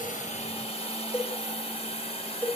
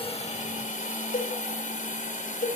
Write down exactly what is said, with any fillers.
(no speech)